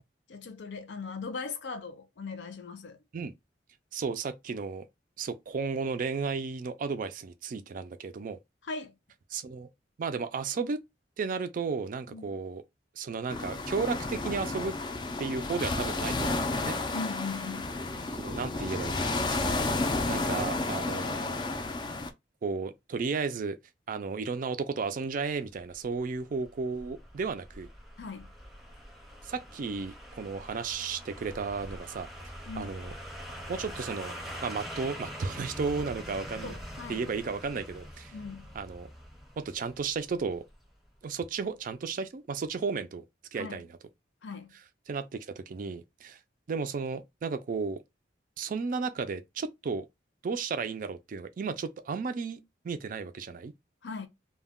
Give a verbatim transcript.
じゃあちょっとレ、あの、アドバイスカードをお願いします。うん。そう、さっきの、そう、今後の恋愛のアドバイスについてなんだけれども、はい。その、まあでも遊ぶってなると、なんかうん、こう、そのなんか、協力的に遊ぶっていう方では多分ないと思うんだよね。うん、うん、なんて言えばいいかな。なんか、あの、こう、とりあえず、あの、いろんな男と遊んじゃえ、みたいな、そういう方向ではなく、うん。はい。さっき、この話してくれたのがさ、あの、うん。もうちょっとその、まあ、まっとう、まっとうな人なのかわかん、ってはい。言えばいいかわかんないけど、うん。あの、もっとちゃんとした人と、そっちほ、ちゃんとした人まあ、そっち方面と付き合いはい。たいなと。っはい。てなってきたときに、でもその、なんかこう、そんな中でちょっとどうしたらいいんだろうっていうのが今ちょっとあんまり見えてないわけじゃない。はい。